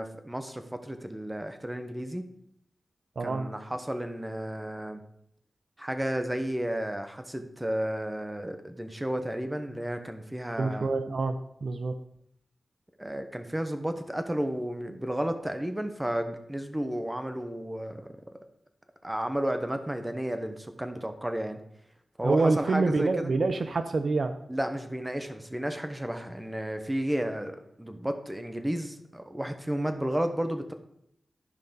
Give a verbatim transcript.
في مصر في فترة الاحتلال الإنجليزي اه. كان حصل إن آه، حاجة زي آه، حادثة آه، دنشوة تقريبا اللي هي كان كان فيها شوية اه بالظبط. آه، كان فيها ضباط اتقتلوا بالغلط تقريبا، فنزلوا وعملوا آه، عملوا إعدامات ميدانية للسكان بتوع القرية يعني. فهو هو حصل الفيلم حاجة زي بينا- كده. بيناقش الحادثة دي يعني. لا مش بيناقشها، بس بيناقش حاجة شبهها، إن في ضباط إنجليز واحد فيهم مات بالغلط برضو